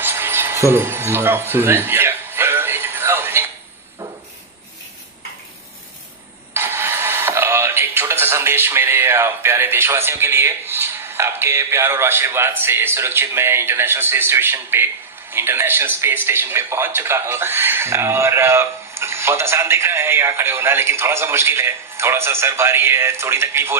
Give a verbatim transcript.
Solo, no, sorry. एक छोटा सा संदेश मेरे प्यारे देशवासियों के लिए। आपके प्यार और आशीर्वाद से सुरक्षित मैं इंटरनेशनल स्पेस स्टेशन पे इंटरनेशनल स्पेस स्टेशन पे पहुंच चुका हूं। और बहुत आसान दिख रहा है यहाँ खड़े होना, लेकिन थोड़ा सा मुश्किल है, थोड़ा सा सर भारी है, थोड़ी तकलीफ हो